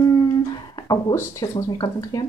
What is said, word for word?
August, jetzt muss ich mich konzentrieren.